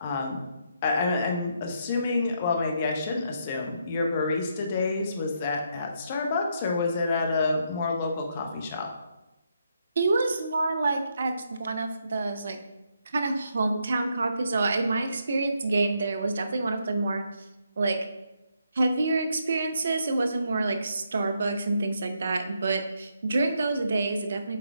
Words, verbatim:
Um, I I I'm assuming well, maybe I shouldn't assume, your barista days, was that at Starbucks or was it at a more local coffee shop? It was more like at one of those, like, kind of hometown coffee so, in my experience getting there was definitely one of the more, like, heavier experiences, it wasn't more like Starbucks and things like that, but during those days, it definitely